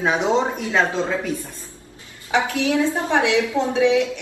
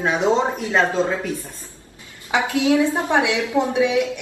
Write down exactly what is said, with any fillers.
Y las dos repisas. Aquí en esta pared pondré